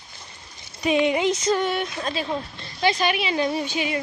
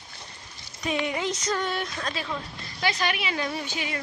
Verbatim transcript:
ਤੇ ਗਾਇਸ ਆ ਦੇਖੋ ਇਹ ਸਾਰੀਆਂ ਨਵੀਆਂ ਬਛੇਰੀਆਂ